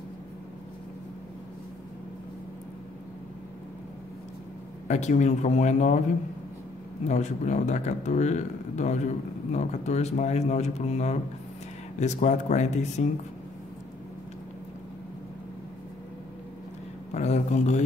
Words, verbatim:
Aqui o mínimo comum é nove. nove por nove dá quatorze. nove, quatorze mais nove por um, nove. Vezes quatro, quarenta e cinco. Paralelo com dois.